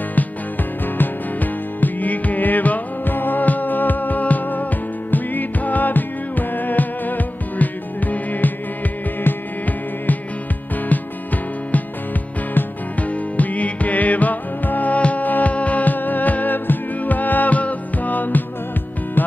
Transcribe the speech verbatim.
(no speech)